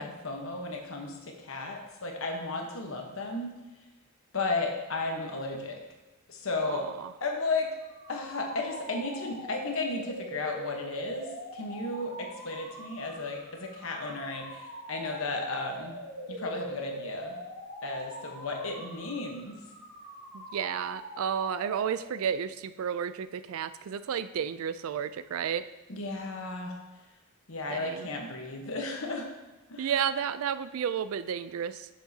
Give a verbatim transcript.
FOMO when it comes to cats. Like, I want to love them, but I'm allergic. So I'm like, uh, I just, I need to, I think I need to figure out what it is. Can you explain it to me as a, as a cat owner? I, I know that um, you probably have a good idea as to what it means. Yeah, oh, I always forget you're super allergic to cats because it's like dangerous allergic, right? Yeah, yeah, I like can't breathe. Yeah, that that would be a little bit dangerous.